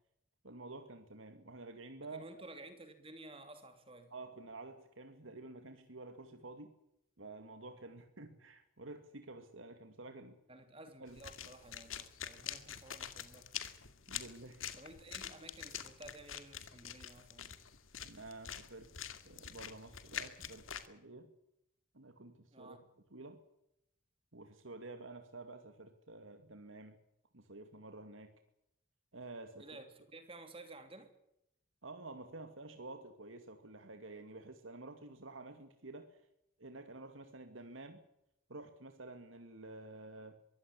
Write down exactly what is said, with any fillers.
فالموضوع كان تمام واحنا راجعين لكن بقى. وانتوا راجعين كانت الدنيا اصعب شويه. اه كنا العدد كامل تقريبا، ما كانش فيه ولا كرسي فاضي. فالموضوع كان مرهق سيكا، بس انا كان بصراحه كان كانت ازمه دي أوي بصراحه يعني. ربنا يكون في عونك والله. بالله. طب انت ايه الاماكن اللي سافرتها تاني غير اسكندريه مثلا؟ انا سافرت بره مصر بقى، سافرت السعوديه. انا كنت في السعوديه اه. فترة طويله. وفي السعوديه بقى نفسها بقى سافرت آه، الدمام، كنا صيفنا مره هناك. آه ايه ده، سافرت. السعوديه فيها مصايف زي عندنا؟ اه ما فيها فيها شواطئ كويسه وكل حاجه يعني. بحس انا ما رحتش بصراحه اماكن كتيره هناك. انا رحت مثلا الدمام، رحت مثلا